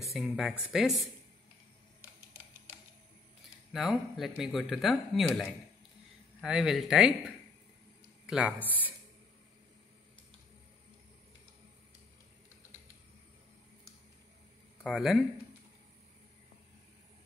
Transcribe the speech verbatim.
pressing backspace. Now let me go to the new line. I will type class. Colon.